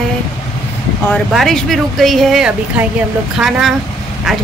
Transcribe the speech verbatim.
और बारिश भी रुक गई है। अभी खाएंगे हम लोग खाना।